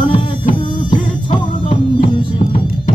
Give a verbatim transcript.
그